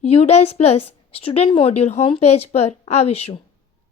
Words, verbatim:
UDISE plus student module home page પર આવીશું.